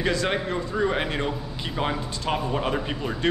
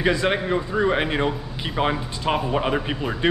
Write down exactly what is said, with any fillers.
because then I can go through and, you know, keep on top of what other people are doing.